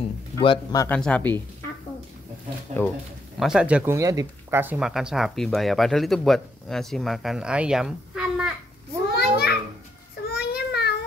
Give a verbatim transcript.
buat makan sapi? Aku. Tuh, masa jagungnya dikasih makan sapi, Mbak ya? Padahal itu buat ngasih makan ayam. Sama semuanya, semuanya mau.